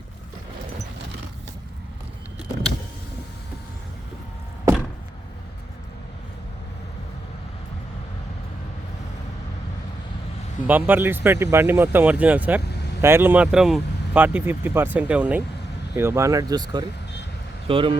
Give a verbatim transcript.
Bumper lids పెట్టి బండి మొత్తం ఒరిజినల్ సార్. టైర్లు మాత్రం ఫార్టీ ఫిఫ్టీ పర్సెంటే ఉన్నాయి. ఇక బానట్ చూసుకోరు షోరూమ్